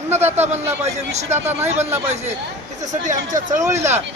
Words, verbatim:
अन्नदाता बनला पाहिजे, विषदाता नाही बनला पाहिजे. त्याच्यासाठी आमच्या चळवळीला